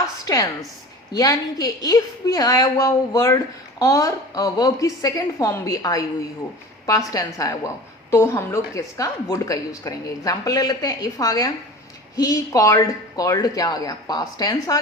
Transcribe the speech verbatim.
Past tense यानी कि if भी आया हुआ हो वर्ड और वर्ब की सेकंड फॉर्म भी आई हुई हो, पास्ट टेंस आया हुआ हो, तो हम लोग किसका, वुड का यूज करेंगे। एग्जाम्पल ले लेते हैं। इफ आ गया, ही कॉल्ड, कॉल्ड क्या आ गया, पास्ट टेंस आ